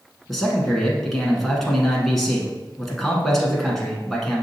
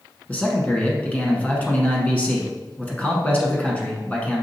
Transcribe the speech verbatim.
The second period began in five twenty-nine B C with the conquest of the country by Cambyses.